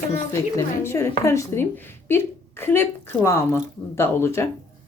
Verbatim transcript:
Tuzlu eklemeyi. Şöyle karıştırayım. Bir krep kıvamı da olacak.